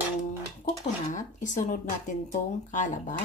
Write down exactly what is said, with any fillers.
coconut, isunod natin tong kalabaw.